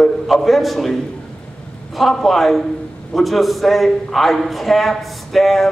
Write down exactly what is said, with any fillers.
But eventually, Popeye would just say, I can't stand